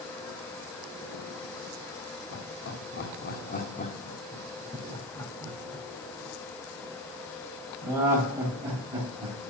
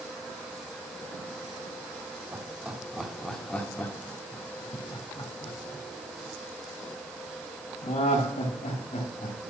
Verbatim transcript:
Ah, ah, ah, ah, ah.